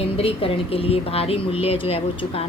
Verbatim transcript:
केंद्रीकरण के लिए भारी मूल्य जो है वो चुकाना